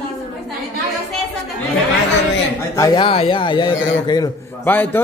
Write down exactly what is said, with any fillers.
Allá, allá, allá ya tenemos que irnos. Va, entonces.